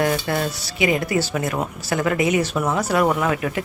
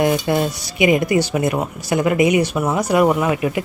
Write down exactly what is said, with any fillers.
ஸ்கீரை எடுத்து யூஸ் பண்ணிடுவோம். சில பேர் டெய்லி யூஸ் பண்ணுவாங்க, சிலர் ஒரு நாள் விட்டு விட்டு